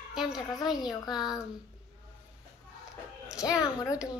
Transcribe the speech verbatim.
Em sẽ có rất là nhiều uh, sẽ là một đôi từng